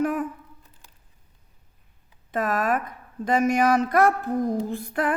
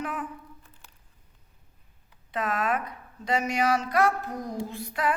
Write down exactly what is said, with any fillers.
Так, Дам'ян, капуста.